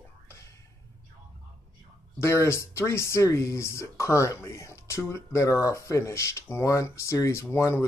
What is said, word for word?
There's three series currently, two that are finished. One, series one was